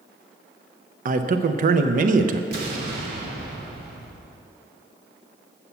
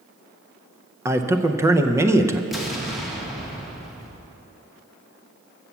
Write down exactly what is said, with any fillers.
I've took him turning many a time.